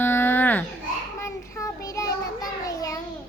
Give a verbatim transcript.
มันเข้าไปได้มาตั้งหรือยัง